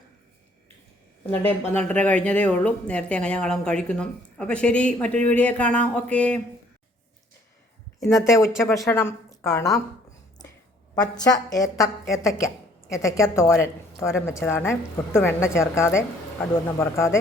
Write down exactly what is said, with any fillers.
പന്ത്രണ്ട് പന്ത്രണ്ടര കഴിഞ്ഞതേ ഉള്ളൂ. നേരത്തെ അങ്ങ് ഞങ്ങളും കഴിക്കുന്നു. അപ്പോൾ ശരി, മറ്റൊരു വീഡിയോ കാണാം. ഓക്കെ. ഇന്നത്തെ ഉച്ചഭക്ഷണം കാണാം. പച്ച ഏത്ത ഏത്തയ്ക്ക ഏത്തയ്ക്ക തോരൻ തോരൻ വെച്ചതാണ്. ഒട്ടും എണ്ണ ചേർക്കാതെ, കടുകൊന്നും പുറക്കാതെ